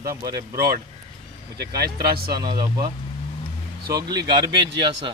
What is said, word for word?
बरें ब्रॉड म्हणजे कांयच त्रास जावना जावपाक. सगळी गार्बेज जी आसा